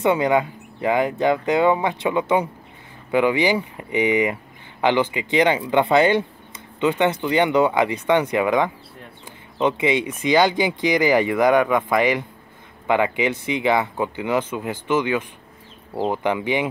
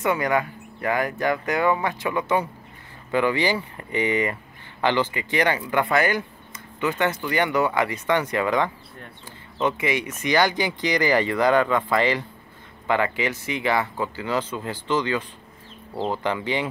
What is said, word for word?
Eso, mira, ya, ya te veo más cholotón. Pero bien, eh, a los que quieran. Rafael, tú estás estudiando a distancia, ¿verdad? Sí, sí. Ok, si alguien quiere ayudar a Rafael para que él siga, continúe sus estudios, o también